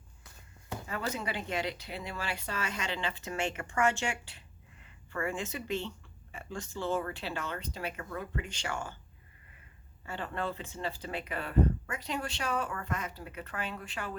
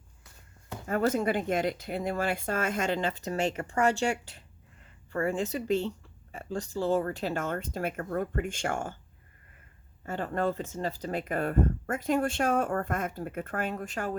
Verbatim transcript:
I wasn't going to get it. And then when I saw I had enough to make a project for, and this would be just a little over ten dollars to make a real pretty shawl. I don't know if it's enough to make a rectangle shawl or if I have to make a triangle shawl with